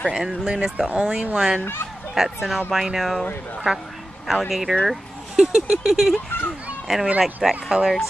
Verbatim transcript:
And Luna's the only one that's an albino croc alligator. And we like that color.